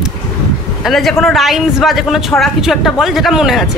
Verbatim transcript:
যে কোনো রাইমস বা যে কোনো ছড়া কিছু একটা বল যেটা মনে আছে।